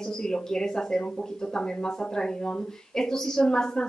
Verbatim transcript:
Eso si lo quieres hacer un poquito también más atraído. Estos sí son más